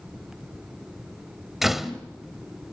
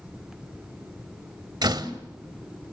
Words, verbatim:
(no speech)